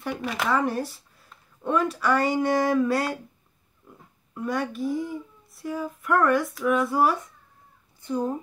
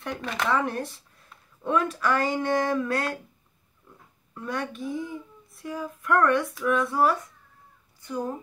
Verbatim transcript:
Fällt mir gar nicht. Und eine Ma Magicia Forest oder sowas. So.